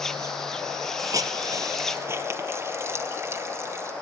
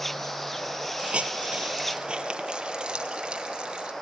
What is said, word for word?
(no speech)